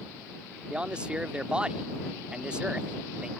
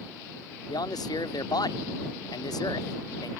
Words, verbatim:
beyond the sphere of their body and this earth.